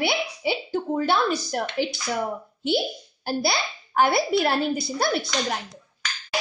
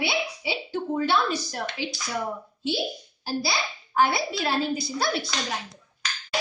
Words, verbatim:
wait it to cool down its, uh, its uh, heat, and then I will be running this in the mixer grinder.